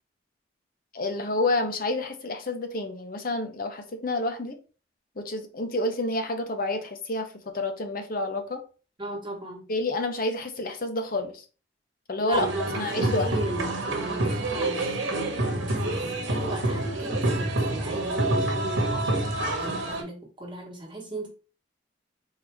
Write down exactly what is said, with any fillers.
اللي هو مش عايزة احس الاحساس ده تاني. يعني مثلا لو حسيت ان انا لوحدي، which is انتي قلتي ان هي حاجة طبيعية تحسيها في فترات ما في العلاقة، اه طبعا. بالتالي انا مش عايزة احس الاحساس ده خالص. فاللي هو لا خلاص انا هعيش لوحدي. كل حاجه، بس هتحسي انت